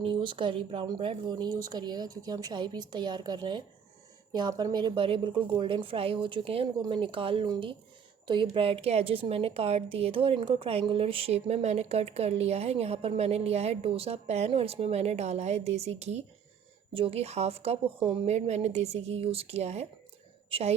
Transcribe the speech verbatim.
नहीं यूज़ कर रही ब्राउन ब्रेड, वो नहीं यूज़ करिएगा क्योंकि हम शाही पीस तैयार कर रहे हैं। यहाँ पर मेरे बड़े बिल्कुल गोल्डन फ्राई हो चुके हैं, उनको मैं निकाल लूँगी। तो ये ब्रेड के एजेस मैंने काट दिए थे और इनको ट्रायंगुलर शेप में मैंने कट कर लिया है। यहाँ पर मैंने लिया है डोसा पैन और इसमें मैंने डाला है देसी घी, जो कि हाफ़ कप होममेड मैंने देसी घी यूज़ किया है। शाही